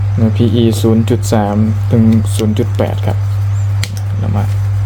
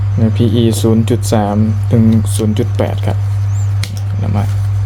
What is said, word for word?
พี อี ศูนย์จุดสาม ถึง ศูนย์จุดแปด ครับแล้วมา